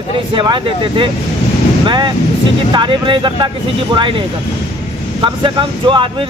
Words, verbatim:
इतनी सेवाएं देते थे। मैं किसी की तारीफ नहीं करता, किसी की बुराई नहीं करता। कम से कम जो आदमी